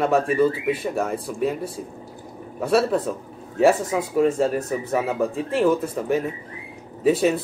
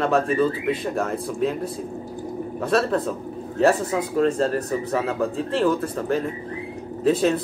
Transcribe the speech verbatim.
Na batida, outro peixe chegar. Eles são bem agressivos. Tá certo, pessoal? E essas são as curiosidades sobre usar na batida. Tem outras também, né? Deixa aí nos